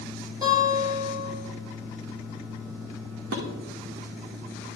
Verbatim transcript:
(no speech)